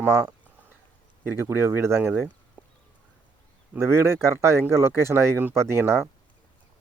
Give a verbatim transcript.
இருக்கக்கூடிய வீடு தாங்க இது. இந்த வீடு கரெக்டாக எங்கே லொக்கேஷன் ஆகிருக்குன்னு பார்த்தீங்கன்னா